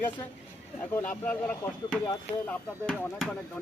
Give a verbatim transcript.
ঠিক আছে। এখন আপনারা যারা কষ্ট করে আসছেন আপনাদের অনেক অনেক